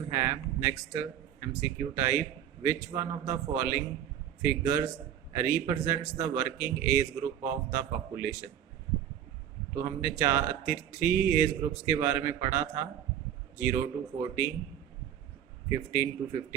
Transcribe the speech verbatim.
है next MCQ type, which one of the following figures represents the working age group of the population. तो हमने चार three age groups के बारे में पढ़ा था, zero to fourteen, fifteen to fifty